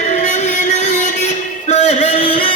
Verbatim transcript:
മറല്ലേ